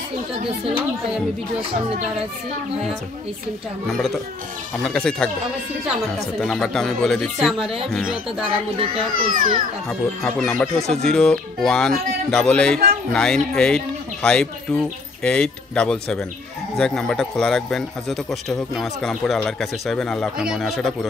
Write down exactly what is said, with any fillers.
সিমটা দিয়েছিল তাই আমি ভিডিওর সামনে দাঁড়াচ্ছি। ভাইয়া এই সিমটা নাম্বারটা তো আপনার কাছেই থাকবে? আমার সিমটা আমার কাছে। আচ্ছা, তো নাম্বারটা আমি বলে দিচ্ছি। আমারে ভিডিওতে দাঁড়ানো দিটা কইছে। আপু আপুর নাম্বারটা হচ্ছে zero one double eight nine eight five two eight double seven. যাক, নাম্বারটা খোলা রাখবেন আর যত কষ্ট হোক নামাজ কালাম পড়ে আল্লাহর কাছে চাইবেন, আল্লাহ আপনার মনে আশাটা পুরো